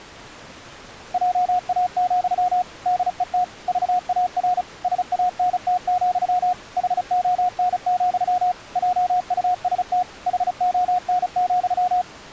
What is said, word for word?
(no speech)